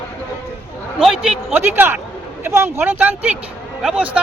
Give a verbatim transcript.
নৈতিক অধিকার এবং গণতান্ত্রিক ব্যবস্থা